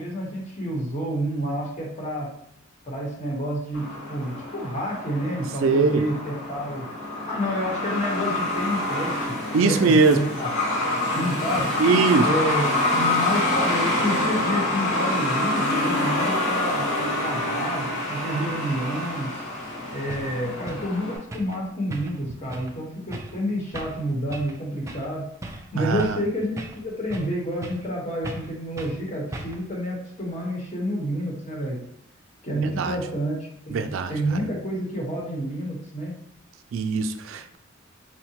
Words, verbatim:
mesmo a gente usou um lá, acho que é para para esse negócio de tipo, tipo hacker mesmo, para poder tentar o... Ah não, eu acho que é um negócio de print. Isso mesmo. Isso. É, cara, eu estou muito acostumado com Windows, cara, então fica até meio chato mudar, meio complicado. Mas ah. eu sei que a gente precisa aprender, igual a gente trabalha com tecnologia, cara, precisa também acostumar a mexer no Linux, né, velho? Que é verdade, importante. Verdade, tem cara. Muita coisa que roda em Linux, né? Isso.